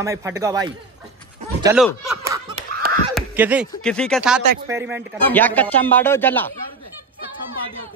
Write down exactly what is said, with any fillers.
मैं फट गया भाई। चलो किसी किसी के साथ एक्सपेरिमेंट करो या कच्चा बाड़ो जला।